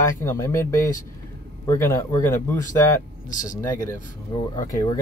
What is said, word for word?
backing on my mid bass. We're gonna we're gonna boost that. This is negative. Okay, we're gonna